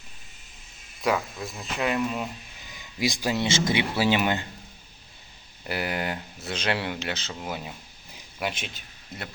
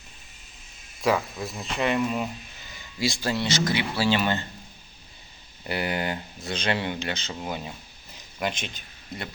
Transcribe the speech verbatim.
Так, визначаємо відстань між кріпленнями е, зажимів для шаблонів. Значить, для